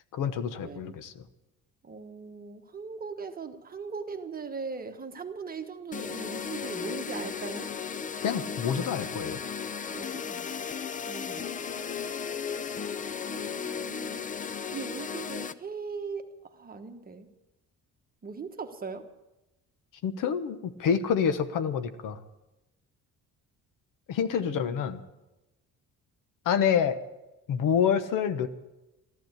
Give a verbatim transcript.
그건 저도 잘 네. 모르겠어요. 어, 한국에서, 한국인들의 한 삼분의 일 정도는 한국을 모르지 않을까요? 그냥 모두 다 알 거예요. K, 아, 아닌데. 뭐 힌트 없어요? 힌트? 베이커리에서 파는 거니까. 힌트 주자면은, 안에 무엇을 넣,